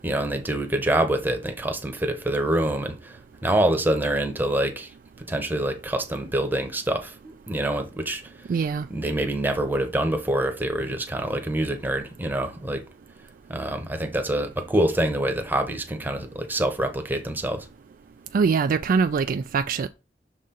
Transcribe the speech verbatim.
you know, and they do a good job with it, and they custom fit it for their room, and now all of a sudden they're into like potentially like custom building stuff, you know, which yeah they maybe never would have done before if they were just kind of like a music nerd, you know, like um, I think that's a, a cool thing, the way that hobbies can kind of like self-replicate themselves. Oh yeah, they're kind of like infectious